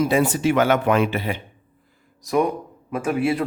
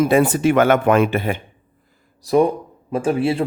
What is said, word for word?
Intensity वाला point है। सो so, मतलब ये जो